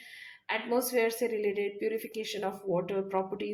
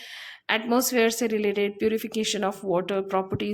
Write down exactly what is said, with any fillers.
Atmosphere से related purification of water properties